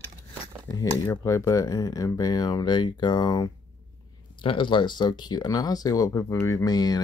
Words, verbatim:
and hit your play button, and bam, there you go. That is like so cute. And I see what people be mean.